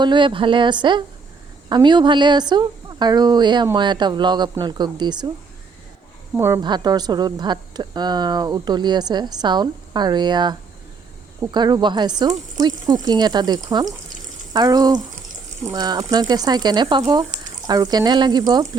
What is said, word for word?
সকলোৱে ভালে আছে, আমিও ভালে আছো। আৰু এয়া মই এটা ব্লগ আপোনালোকক দিছোঁ। মোৰ ভাতৰ চৰুত ভাত উতলি আছে, চাউল, আৰু এয়া কুকাৰো বহাইছোঁ। কুইক কুকিং এটা দেখুৱাম, আৰু আপোনালোকে চাই কেনে পাব আৰু কেনে লাগিব